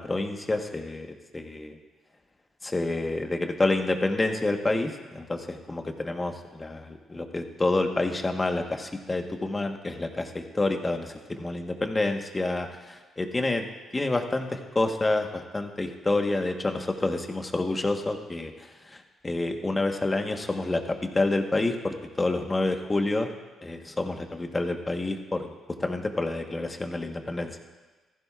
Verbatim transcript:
provincia se, se, se decretó la independencia del país, entonces como que tenemos la, lo que todo el país llama la casita de Tucumán, que es la casa histórica donde se firmó la independencia. Eh, tiene, tiene bastantes cosas, bastante historia. De hecho, nosotros decimos orgullosos que eh, una vez al año somos la capital del país, porque todos los nueve de julio eh, somos la capital del país por, justamente por la declaración de la independencia.